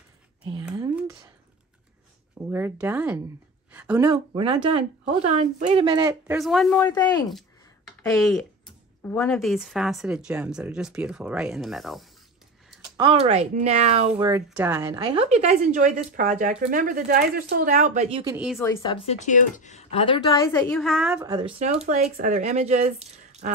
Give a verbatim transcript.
And we're done. Oh no, we're not done. Hold on, wait a minute. There's one more thing. A one of these faceted gems that are just beautiful right in the middle. All right, now we're done. I hope you guys enjoyed this project. Remember, the dies are sold out, but you can easily substitute other dies that you have, other snowflakes, other images.